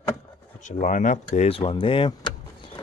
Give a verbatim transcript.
Put your line up. There's one there.